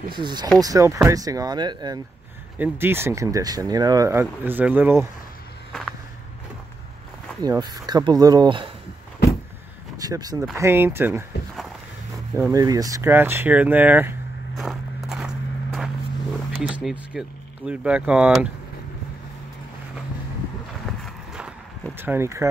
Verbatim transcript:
This is wholesale pricing on it, and in decent condition. You know, uh, is there little, you know, a couple little chips in the paint, and you know, maybe a scratch here and there. A piece needs to get glued back on. A tiny crack.